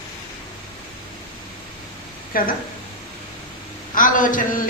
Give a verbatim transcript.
కదా. ఆలోచనలు